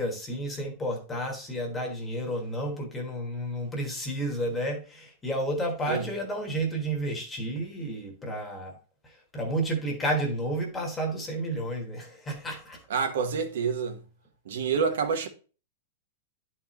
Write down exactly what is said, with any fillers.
assim, sem importar se ia dar dinheiro ou não, porque não, não, não precisa, né? E a outra parte eu ia dar um jeito de investir para para multiplicar de novo e passar dos cem milhões, né? Ah, com certeza. Dinheiro acaba